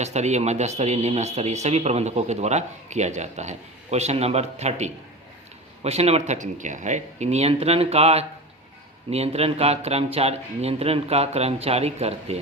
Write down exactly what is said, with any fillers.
स्तरीय, मध्य स्तरीय, निम्न स्तरीय सभी प्रबंधकों के द्वारा किया जाता है। Question number thirteen question number thirteen क्या है कि नियंत्रण का नियंत्रण का कर्मचारी नियंत्रण का कर्मचारी करते